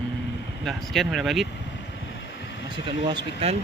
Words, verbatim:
Dah, sekian, may nabalit. Masih kat luar hospital.